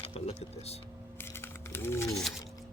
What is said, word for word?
But look at this. Ooh.